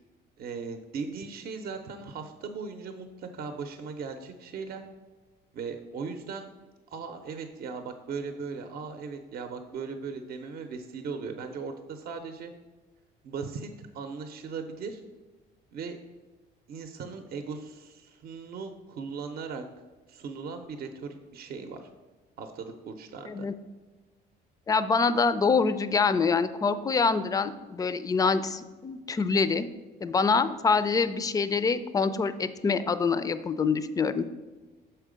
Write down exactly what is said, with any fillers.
Ee, dediği şey zaten hafta boyunca mutlaka başıma gelecek şeyler ve o yüzden aa evet ya bak böyle böyle, aa evet ya bak böyle böyle dememe vesile oluyor. Bence ortada sadece basit, anlaşılabilir ve insanın egosunu kullanarak sunulan bir retorik bir şey var haftalık burçlarda. Evet. Ya bana da doğrucu gelmiyor. Yani korku uyandıran böyle inanç türleri e, bana sadece bir şeyleri kontrol etme adına yapıldığını düşünüyorum.